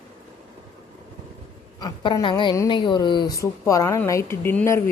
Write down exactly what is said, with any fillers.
அப்புறம் நாங்கள் இன்றைக்கி ஒரு சூப்பரான நைட்டு டின்னர்